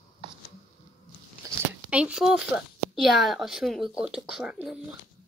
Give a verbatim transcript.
Ain't four foot. Yeah, I think we've got the correct number.